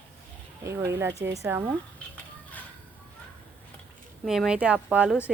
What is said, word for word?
ఇగో ఇలా చేసాము. మేమైతే అప్పాలు